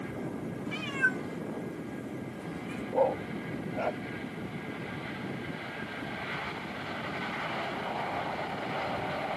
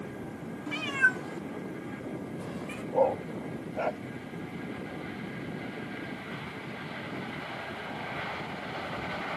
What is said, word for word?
(no speech)